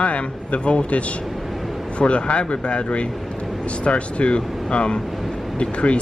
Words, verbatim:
time the voltage for the hybrid battery starts to um, decrease.